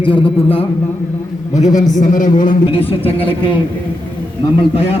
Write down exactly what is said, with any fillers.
ചേർന്നിട്ടുള്ള മുഴുവൻ സമര വോളണ്ടിയർ ചങ്ങലയ്ക്ക് നമ്മൾ തയ്യാറാണ്.